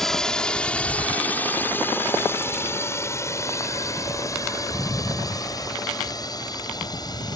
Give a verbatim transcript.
(no speech)